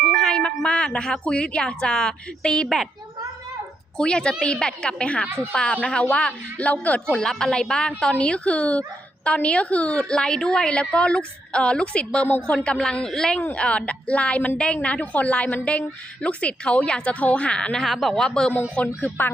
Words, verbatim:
ผู้ให้มากๆนะคะครูยุ้ยอยากจะตีแบตครูอยากจะตีแบตกลับไปหาครูปาล์มนะคะว่าเราเกิดผลลัพธ์อะไรบ้างตอนนี้ก็คือตอนนี้ก็คือไลน์ด้วยแล้วก็ลูกเอ่อลูกศิษย์เบอร์มงคลกำลังเร่งเอ่อไลน์มันเด้งนะทุกคนไลน์มันเด้งลูกศิษย์เขาอยากจะโทรหานะคะบอกว่าเบอร์มงคลคือปัง